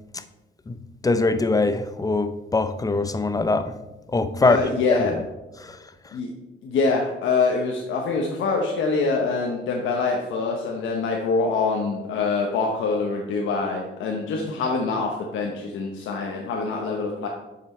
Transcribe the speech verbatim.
Desiree Douay or Barkla or someone like that, or Kvaratskhelia. Uh, yeah, yeah. Uh, it was. I think it was Kvaratskhelia and Dembele at first, and then they brought on uh, Barkla and Douay, and just having that off the bench is insane, and having that level of play